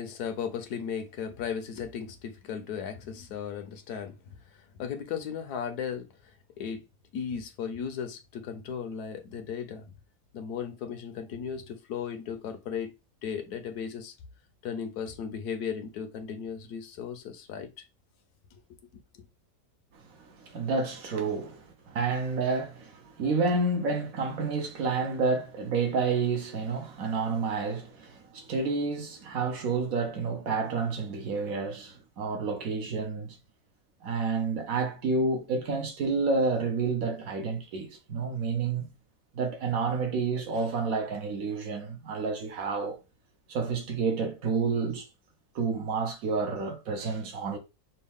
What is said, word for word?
is uh, purposely make uh, privacy settings difficult to access or understand. Okay, because you know harder it is for users to control like, their data, the more information continues to flow into corporate da- databases, turning personal behavior into continuous resources. Right? That's true. And uh, even when companies claim that data is, you know, anonymized, studies have shows that, you know, patterns in behaviors or locations and active, it can still uh, reveal that identities, you know, meaning that anonymity is often like an illusion unless you have sophisticated tools to mask your uh, presence on.